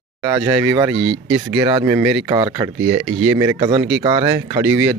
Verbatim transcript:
Garage है Weaver, इस garage में मेरी कार खड़ती है। ये मेरे कज़न की कार है, खड़ी हुई है